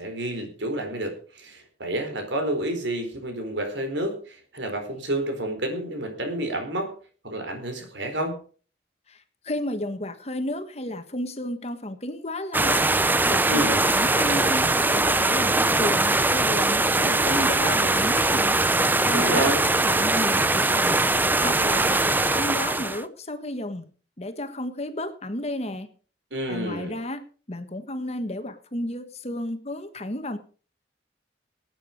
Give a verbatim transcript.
Sẽ ghi lịch chủ lại mới được. Vậy á, là có lưu ý gì khi mà dùng quạt hơi nước hay là quạt phun sương trong phòng kính để mà tránh bị ẩm mốc hoặc là ảnh hưởng sức khỏe không? Khi mà dùng quạt hơi nước hay là phun sương trong phòng kín quá lâu hoặc là gây ẩm cho môi thì có thể là do điện hay là làm mát làm cho nhiệt độ làm mất đi. Do đó, bạn nên mở quạt hoặc là bật thông gió mỗi lúc sau khi dùng để cho không khí bớt ẩm đi nè. Và ngoài Ừm, ra, bạn cũng không nên để quạt phun dư sương hướng thẳng vào